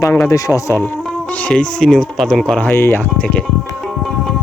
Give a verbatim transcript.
বাংলাদেশ অচল, সেই চিনি উৎপাদন করা হয় এই আখ থেকে।